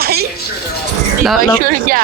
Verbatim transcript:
เราเราช่วยทุกอย่าง